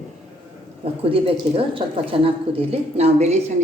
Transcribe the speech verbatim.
ಕುದಿಬೇಕಿದು, ಸ್ವಲ್ಪ ಚೆನ್ನಾಗಿ ಕುದೀಲಿ. ನಾವು ಬೆಳ್ಳುಳ್ಳಿ